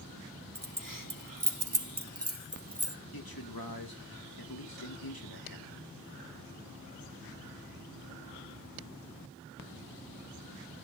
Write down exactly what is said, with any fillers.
It should rise at least an inch and a half.